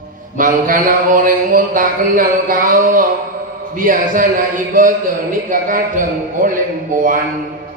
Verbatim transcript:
Mangkana orang mun tak kenal ka Allah biasana ibadah nikah kadang oleh mboan